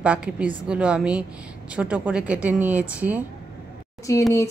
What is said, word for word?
বাকি পিসগুলো আমি ছোট করে কেটে নিয়েছি, কুচিয়ে নিয়েছি।